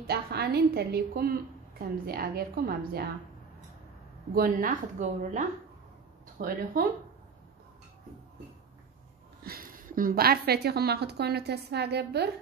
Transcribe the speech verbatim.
تاخانين تليكم كم زي اغيركم ابزا قلنا ختقولوا تخولكم بعرفتيكم ما خدكونوا تسفا قبر